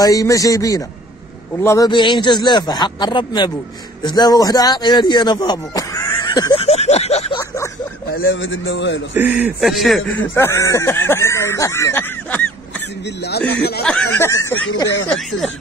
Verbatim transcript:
هاي ما جايبينها والله ما بيعين جزلافه حق الرب معبود جزلافه وحده عاطينا لي انا فابو علامة النوال اقسم بالله على الاقل على الاقل تفكروا بها واحد